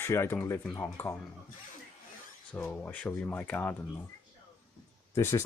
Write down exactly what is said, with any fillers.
Actually, I don't live in Hong Kong, so I'll show you my garden. This is